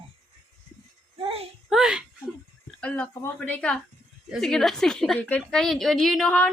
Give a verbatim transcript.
Hala, kamu apa deka? Sige na, sige na. Kaya, yun know how